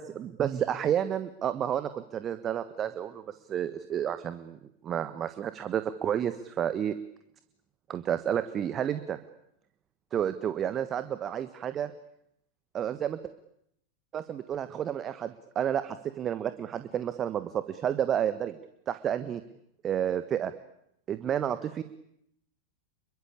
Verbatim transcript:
بس أحيانًا آه، ما هو أنا كنت ده اللي أنا كنت عايز أقوله، بس عشان ما ما سمعتش حضرتك كويس، فإيه كنت هاسألك فيه، هل أنت ت ت يعني أنا ساعات بابقى عايز حاجة آآ زي ما أنت مثلًا بتقول هتاخدها من أي حد، أنا لأ، حسيت إن لمّا جات لي من حد تاني مثلًا ما اتبسطتش، هل ده بقى يندرج تحت أنهي آآ فئة؟ إدمان عاطفي